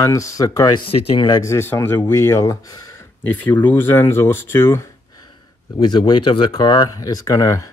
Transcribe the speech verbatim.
Once the car is sitting like this on the wheel, if you loosen those two with the weight of the car, it's gonna